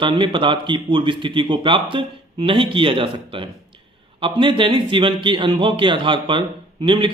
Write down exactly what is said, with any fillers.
तन्मय पदार्थ की पूर्व स्थिति को प्राप्त नहीं किया जा सकता है। अपने दैनिक जीवन के अनुभव के आधार पर निम्नलिखित